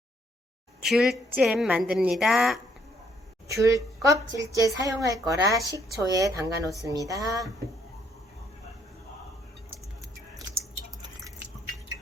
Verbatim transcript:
귤잼 만듭니다. 귤 껍질째 사용할 거라 식초에 담가 놓습니다.